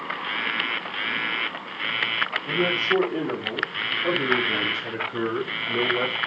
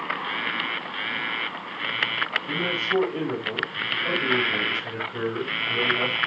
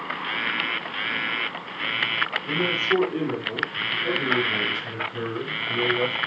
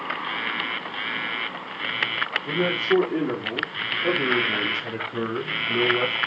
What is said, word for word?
In that short interval of the road, I just had a curve, no left